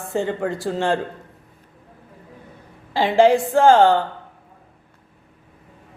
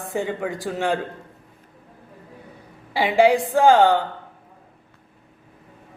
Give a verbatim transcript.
ఆశ్చర్యపడుచున్నారు. And I saw